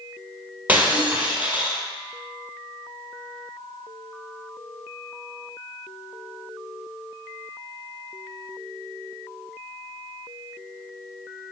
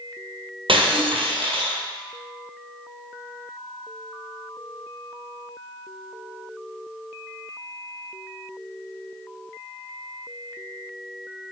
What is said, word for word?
(no speech)